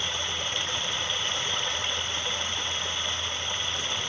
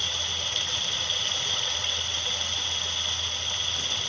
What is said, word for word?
(no speech)